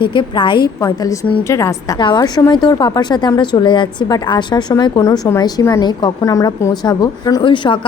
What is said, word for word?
থেকে প্রায় পঁয়তাল্লিশ মিনিটের রাস্তা। যাওয়ার সময় তো ওর পাপার সাথে আমরা চলে যাচ্ছি, বাট আসার সময় কোনো সময়সীমা নেই কখন আমরা পৌঁছাবো, কারণ ওই সকাল